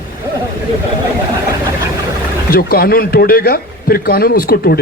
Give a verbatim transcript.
जो कानून तोड़ेगा फिर कानून उसको तोड़ेगा।